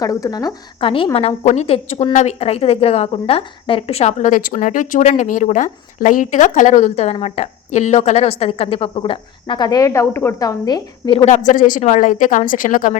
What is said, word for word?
కడుగుతున్నాను. కానీ మనం కొని తెచ్చుకున్నవి రైతు దగ్గర కాకుండా డైరెక్ట్ షాపులో తెచ్చుకున్నవి చూడండి మీరు కూడా, లైట్గా కలర్ వదులుతుంది అనమాట, ఎల్లో కలర్ వస్తుంది కందిపప్పు కూడా. నాకు అదే డౌట్ కొడతా ఉంది, మీరు కూడా అబ్జర్వ్ చేసిన వాళ్ళు అయితే కామెంట్ సెక్షన్లో కమెంట్